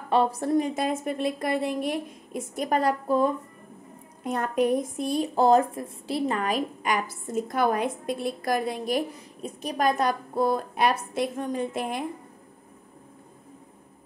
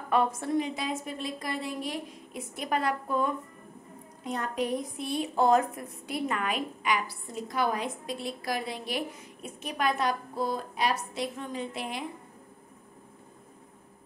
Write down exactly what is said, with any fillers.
Option मिलता है, इस पर क्लिक कर देंगे। इसके बाद आपको यहाँ पे सी और फिफ्टी नाइन ऐप्स लिखा हुआ है, इस पर क्लिक कर देंगे। इसके बाद आपको ऐप्स देखने को मिलते हैं।